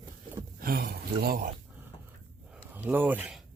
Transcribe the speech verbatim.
Oh, Lord. Lord.